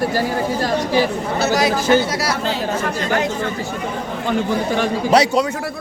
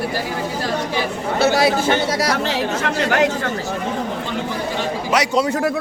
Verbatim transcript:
ভাই কমিশনের